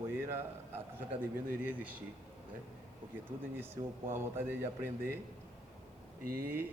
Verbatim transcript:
Capoeira, a academia não iria existir, né? Porque tudo iniciou com a vontade de aprender e